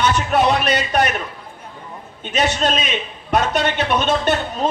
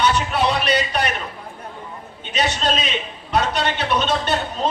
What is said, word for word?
ಶಾಸಕರು ಅವಾಗಲೇ ಹೇಳ್ತಾ ಇದ್ರು, ಈ ದೇಶದಲ್ಲಿ ಬಡತನಕ್ಕೆ ಬಹುದೊಡ್ಡ